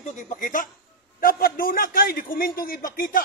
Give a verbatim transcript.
ipakita. Dapat doon na kay di komento ipakita.